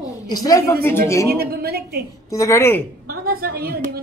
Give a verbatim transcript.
Is live ang video game? Hindi na bumalik eh. Tita Gertie. Baka nasa kayo, di ba?